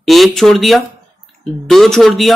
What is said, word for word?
एक छोड़ दिया, दो छोड़ दिया,